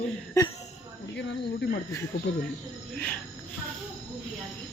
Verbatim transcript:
ಲೂಟಿ ಮಾಡ್ತಿದ್ವಿ ಕೊಪ್ಪದಲ್ಲಿ.